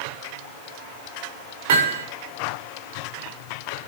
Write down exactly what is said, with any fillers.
(no speech)